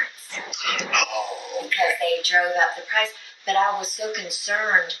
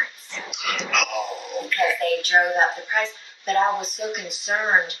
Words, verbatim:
Oh, okay. Because they drove up the price. But I was so concerned